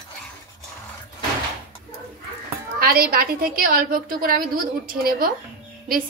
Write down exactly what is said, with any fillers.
আর এই বাটি থেকে অল্প একটু করে আমি দুধ উঠিয়ে নেব, বেশি